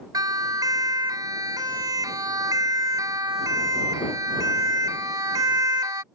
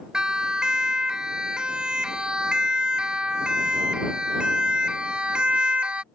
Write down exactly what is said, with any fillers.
(no speech)